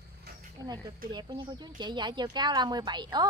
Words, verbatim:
Cái này cực kỳ đẹp nha cô chú anh chị. Dạ chiều cao là mười bảy. Ô